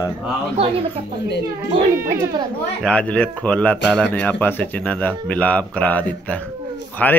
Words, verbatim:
आज वेखो अल्लाह ताला ने आपस च इन्हां दा मिलाप करा दिता।